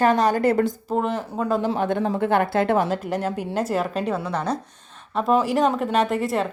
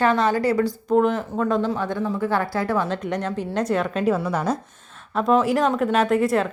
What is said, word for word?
പക്ഷേ ആ നാല് ടേബിൾ സ്പൂൺ കൊണ്ടൊന്നും മധുരം നമുക്ക് കറക്റ്റായിട്ട് വന്നിട്ടില്ല. ഞാൻ പിന്നെ ചേർക്കേണ്ടി വന്നതാണ്. അപ്പോൾ ഇനി നമുക്ക് ഇതിനകത്തേക്ക് ചേർക്കാം